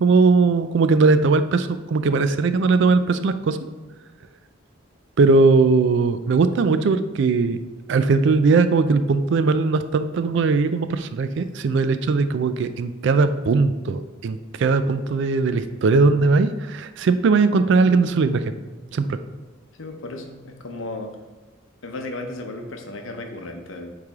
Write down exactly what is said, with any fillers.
como, como que no le toma el peso, como que pareciera que no le toma el peso a las cosas. Pero me gusta mucho porque al final del día como que el punto de Marlon no es tanto como de ella como personaje, sino el hecho de como que en cada punto, en cada punto de, de la historia donde vais, siempre vais a encontrar a alguien de su linaje. Siempre. Sí, pues por eso. Es como. Es básicamente se vuelve un personaje recurrente